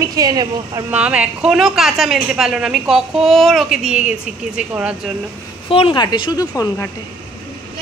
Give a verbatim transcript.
আমি খেয়ে নেবো। আর মাম এখনও কাঁচা মেলতে পারলো না, আমি কখন ওকে দিয়ে গেছি কেচে করার জন্য। ফোন ঘাটে, শুধু ফোন ঘাটে।